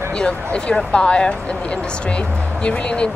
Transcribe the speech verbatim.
You know, if you're a buyer in the industry, you really need